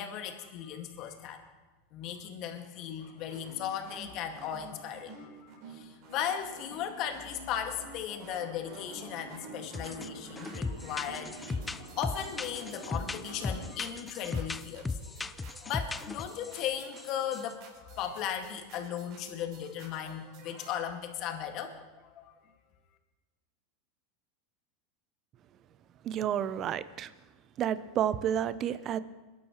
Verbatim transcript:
never experienced firsthand, making them feel very exotic and awe-inspiring. While fewer countries participate, the dedication and specialization required often make the competition incredibly fierce. But don't you think uh, the popularity alone shouldn't determine which Olympics are better? You're right. That popularity at